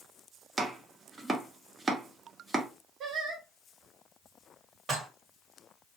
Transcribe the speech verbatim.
(no speech)